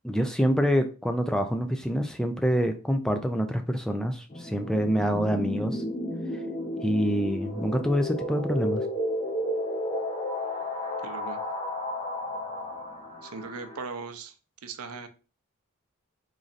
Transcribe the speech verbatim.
Yo siempre, cuando trabajo en oficina, siempre comparto con otras personas, siempre me hago de amigos y nunca tuve ese tipo de problemas. Qué loco. Siento que para vos quizás es